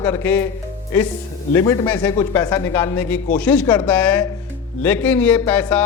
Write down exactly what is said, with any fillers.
करके इस लिमिट में से कुछ पैसा निकालने की कोशिश करता है, लेकिन ये पैसा